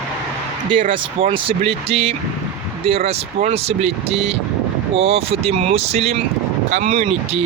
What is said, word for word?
The responsibility, the responsibility of the Muslim community